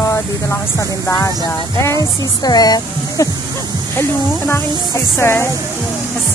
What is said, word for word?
Oh, dito lang sa Lindaga. Eh, sister. Hello. Ang aking sister.